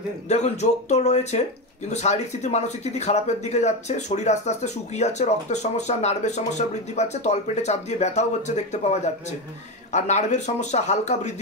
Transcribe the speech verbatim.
দেখুন যোগ তো রয়েছে, কিন্তু শারীরিক স্থিতি মানসিক স্থিতি খারাপের দিকে যাচ্ছে, শরীর আস্তে আস্তে শুকিয়ে যাচ্ছে, রক্তের সমস্যা নার্ভের সমস্যা বৃদ্ধি পাচ্ছে, তলপেটে চাপ দিয়ে ব্যথাও হচ্ছে দেখতে পাওয়া যাচ্ছে, আর নার্ভের সমস্যা হালকা বৃদ্ধি